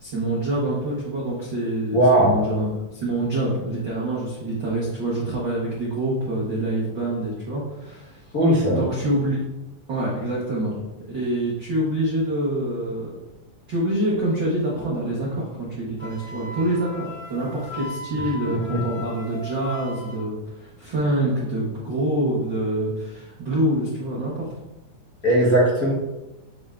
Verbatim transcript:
C'est mon job un peu, tu vois, donc c'est c'est mon Waouh! job. C'est mon job, littéralement, je suis guitariste, tu vois, je travaille avec des groupes, euh, des live bands, et tu vois. Cool Donc ça. je suis obligé. Ouais, exactement. Et tu es obligé de. Tu es obligé, comme tu as dit, d'apprendre les accords quand tu es guitariste, tu vois, tous les accords, de n'importe quel style, euh, quand on parle de jazz, de funk, de groove, de blues, tu vois, n'importe. Exactement.